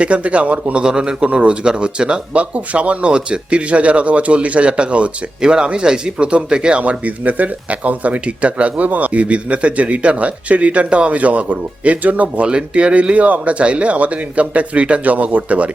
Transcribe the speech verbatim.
সেখান থেকে আমার কোনো ধরনের কোনো রোজগার হচ্ছে না বা খুব সামান্য হচ্ছে, তিরিশ হাজার অথবা চল্লিশ হাজার টাকা হচ্ছে। এবার আমি চাইছি প্রথম থেকে আমার বিজনেসের অ্যাকাউন্টস আমি ঠিকঠাক রাখবো এবং বিজনেসের যে রিটার্ন হয় সেই রিটার্নটাও আমি জমা করবো। এর জন্য ভলেন্টিয়ারিলিও আমরা চাইলে আমাদের ইনকাম ট্যাক্স রিটার্ন জমা করতে পারি।